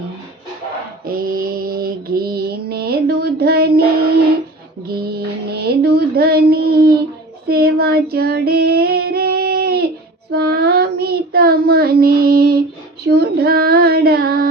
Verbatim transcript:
ए घीने दूधनी घीने दूधनी सेवा चढ़े रे स्वामी तमने शुंढाड़ा।